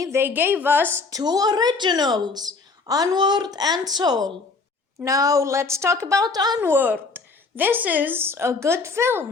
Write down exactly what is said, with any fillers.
They gave us two originals, Onward and Soul. Now let's talk about Onward. This is a good film.